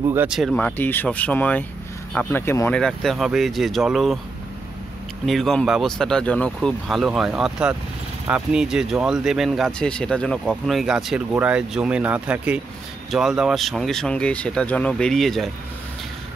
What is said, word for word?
লেবু গাছের মাটি সবসময় আপনাকে মনে রাখতে হবে যে জল নির্গম ব্যবস্থাটা যেন খুব ভালো হয়, অর্থাৎ আপনি যে জল দেবেন গাছে সেটা যেন কখনোই গাছের গোড়ায় জমে না থাকে, জল দেওয়ার সঙ্গে সঙ্গে সেটা যেন বেরিয়ে যায়।